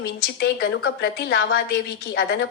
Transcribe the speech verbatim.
మించితే గనుక ప్రతి లావాదేవీకి అదనపు